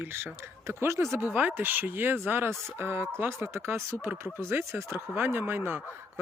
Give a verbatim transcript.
більше. Також не забувайте, що є зараз класна така суперпропозиція страхування майна.